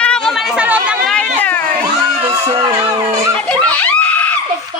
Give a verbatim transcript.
Umalis sa loob ng garter.